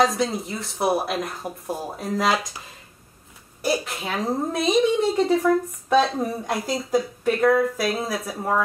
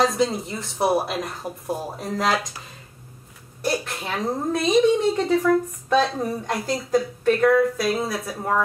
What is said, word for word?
has been useful and helpful in that it can maybe make a difference, but I think the bigger thing that's more